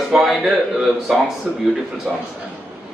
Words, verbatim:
Point uh, songs, beautiful songs.